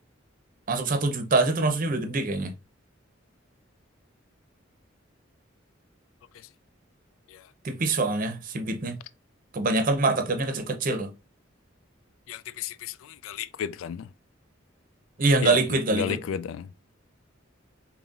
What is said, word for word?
Masuk satu juta aja termasuknya udah gede kayaknya. Oke sih. Ya, Tipis soalnya si bitnya. Kebanyakan market capnya kecil-kecil loh. yang tipis-tipis itu nggak liquid kan? Iya nggak Yang liquid, nggak nggak liquid. liquid. ah.